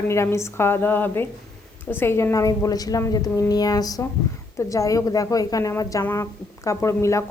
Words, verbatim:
নিরামিষ খাওয়া দাওয়া হবে, তো সেই জন্য আমি বলেছিলাম যে তুমি নিয়ে আসো। তো যাই হোক, দেখো এখানে আমার জামা কাপড় মিলা